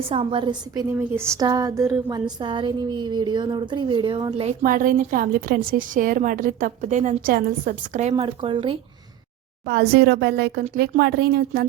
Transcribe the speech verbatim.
Sambar recipe ನಿಮಗೆ ಇಷ್ಟ ಆದ್ರೆ ಮನಸಾರೆ ನೀವು ಈ ವಿಡಿಯೋ ನೋಡಿದ್ರೆ ಈ ವಿಡಿಯೋ ಲೈಕ್ ಮಾಡಿರಿ, ನಿಮ್ಮ ಫ್ಯಾಮಿಲಿ ಫ್ರೆಂಡ್ಸಿಗೆ ಶೇರ್ ಮಾಡಿರಿ, ತಪ್ಪದೆ ನನ್ನ ಚಾನಲ್ ಸಬ್ಸ್ಕ್ರೈಬ್ ಮಾಡ್ಕೊಳ್ರಿ, ಬಾಜು ಇರೋ ಬೆಲ್ ಐಕಾನ್ ಕ್ಲಿಕ್ ಮಾಡಿರಿ. ನೀವು ನನ್ನ